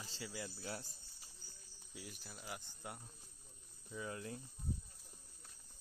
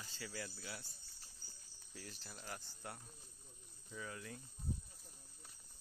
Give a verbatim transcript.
আসে বেত গাছ, পিচ ঢালা রাস্তা, রেলিং।